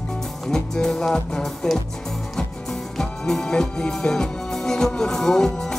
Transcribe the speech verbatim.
niet te laat naar bed, niet met die pen, niet op de grond.